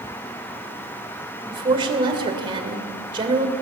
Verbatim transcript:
Before she left her cannon, General